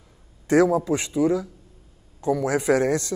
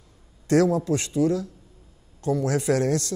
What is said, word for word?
ter uma postura como referência